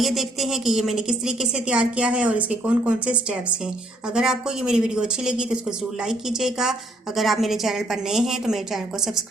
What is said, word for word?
ये देखते हैं कि ये मैंने किस तरीके से तैयार किया है और इसके कौन कौन से स्टेप्स हैं। अगर आपको ये मेरी वीडियो अच्छी लगी तो इसको जरूर लाइक कीजिएगा। अगर आप मेरे चैनल पर नए हैं तो मेरे चैनल को सब्सक्राइब